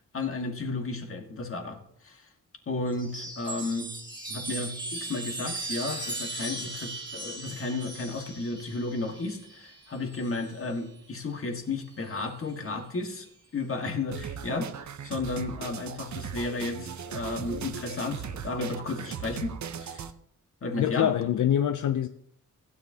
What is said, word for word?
an einen Psychologiestudenten, das war er. Und ähm, hat mir x-mal gesagt, ja, dass er kein, dass er kein, kein ausgebildeter Psychologe noch ist. Habe ich gemeint, ähm, ich suche jetzt nicht Beratung gratis über eine, ja, sondern ähm, einfach, das wäre jetzt ähm, interessant, darüber kurz zu sprechen. Ja, klar, ja. Wenn, wenn jemand schon die